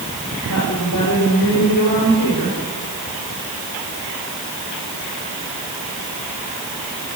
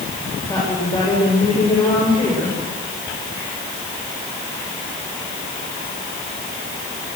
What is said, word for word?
Something better than anything around here.